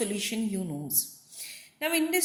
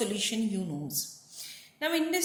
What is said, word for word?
solution you knows. Now in this